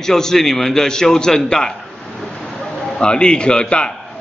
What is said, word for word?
就是你们的修正带啊，立可带。